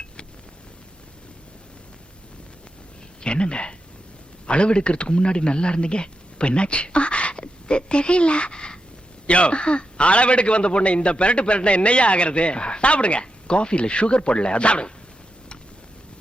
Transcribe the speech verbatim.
என்னங்க அளவெடுக்கிறதுக்கு முன்னாடி நல்லா இருந்தீங்க, இப்ப என்னாச்சு? தெரியல. யோ, அளவெடுக்க வந்த பொண்ணு இந்த பெரட்டு பெரட்டுனா என்னையா ஆகிறது? சாப்பிடுங்க. காஃபில சுகர் போடல, சாப்பிடுங்க.